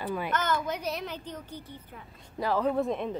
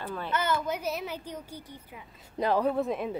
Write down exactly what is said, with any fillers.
I'm like, oh, was it in my Tío Kiki's truck? No, it wasn't in the